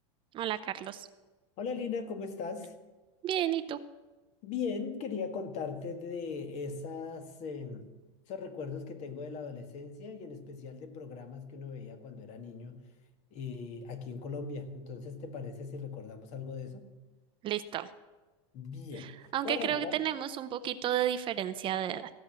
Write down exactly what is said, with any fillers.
Hola Carlos. Hola Lina, ¿cómo estás? Bien, ¿y tú? Bien, quería contarte de esas, em, esos recuerdos que tengo de la adolescencia y en especial de programas que uno veía cuando era niño eh, aquí en Colombia. Entonces, ¿te parece si recordamos algo de eso? Listo. Bien, Aunque por creo que ejemplo, tenemos un poquito de diferencia de edad.